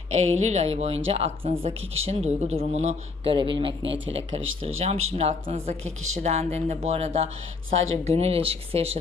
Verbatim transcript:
Eylül ayı boyunca aklınızdaki kişinin duygu durumunu görebilmek niyetiyle karıştıracağım. Şimdi aklınızdaki kişi dendiğinde bu arada sadece gönül ilişkisi yaşadığınız